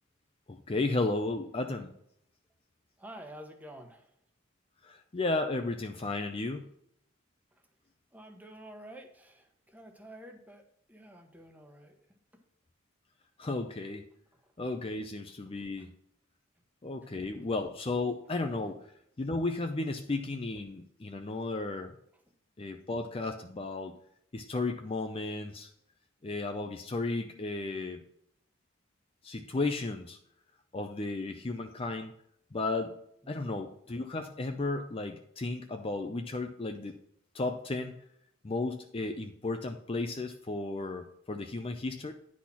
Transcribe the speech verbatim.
Okay, hello, Adam. Hi, how's it going? Yeah, everything fine, and you? I'm doing all right. Kind of tired, but yeah, I'm doing all right. Okay, okay, seems to be okay. Well, so I don't know. You know, we have been speaking in in another uh, podcast about historic moments, uh, about historic uh, situations of the humankind, but I don't know. Do you have ever like think about which are like the top ten most uh, important places for for the human history?